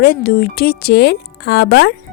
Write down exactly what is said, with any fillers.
দুইটি চেন আবার